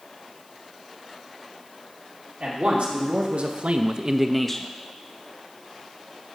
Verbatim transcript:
At once, the north was aflame with indignation.